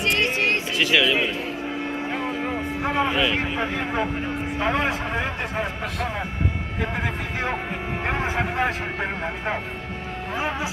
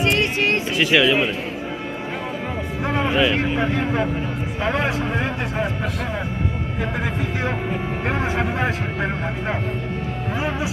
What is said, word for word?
Sí, sí, sí. Sí, sí, oye, hombre. Sí. Valores inherentes a las personas en beneficio de unos animales impermeabilizados.